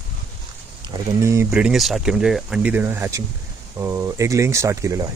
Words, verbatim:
आता त्यांनी breeding start केलं, म्हणजे अंडी देणं, हॅचिंग, एग लेईंग स्टार्ट केलेलं आहे.